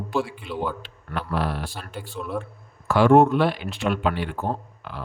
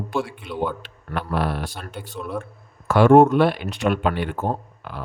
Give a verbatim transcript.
முப்பது கிலோவாட் நம்ம சன்டெக் சோலார் கரூரில் இன்ஸ்டால் பண்ணியிருக்கோம்.